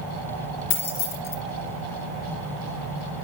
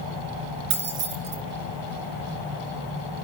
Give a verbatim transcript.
(no speech)